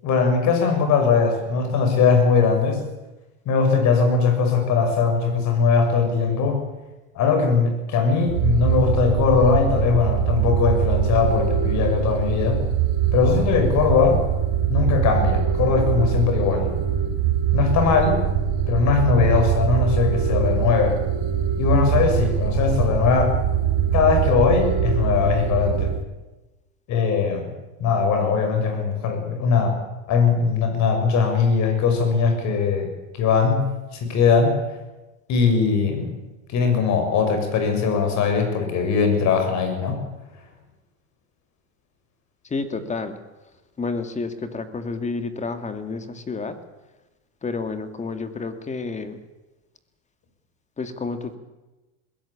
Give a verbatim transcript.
Bueno, en mi caso es un poco al revés. Me gustan las ciudades muy grandes. Me gusta que haya muchas cosas para hacer, muchas cosas nuevas todo el tiempo. Algo que, me- que a mí no me gusta de Córdoba y tal vez, bueno, está un poco influenciado porque viví acá toda mi vida. Pero yo siento que Córdoba nunca cambia. Córdoba es como siempre igual. No está mal, pero no es novedosa, no es una ciudad que se renueve. Y Buenos Aires sí, Buenos Aires se renueva. Cada vez que voy es nueva, es diferente. Eh, nada, bueno, obviamente es una mujer, una, hay mu- na- nada, muchas amigas y cosas mías que, que van y se quedan y tienen como otra experiencia en Buenos Aires porque viven y trabajan ahí, ¿no? Sí, total. Bueno, sí, es que otra cosa es vivir y trabajar en esa ciudad, pero bueno, como yo creo que, pues como tú